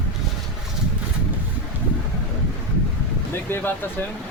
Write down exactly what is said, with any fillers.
দেখতেই পারতেছেন